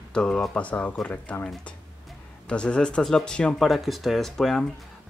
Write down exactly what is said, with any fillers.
todo ha pasado correctamente. Entonces esta es la opción para que ustedes puedan